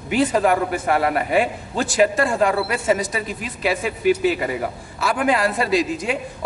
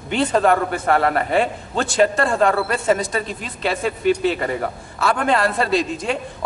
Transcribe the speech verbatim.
बीस हजार रुपये सालाना है, वो छिहत्तर हजार रुपये सेमेस्टर की फीस कैसे पे करेगा? आप हमें आंसर दे दीजिए